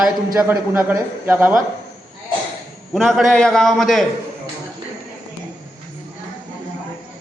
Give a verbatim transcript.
आहे तुमच्याकडे कुणाकडे या गावात? कुणाकडे या गावामध्ये?